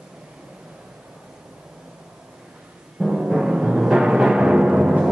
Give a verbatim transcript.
(no speech)